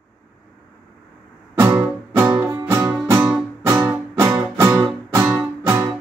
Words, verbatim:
(no speech)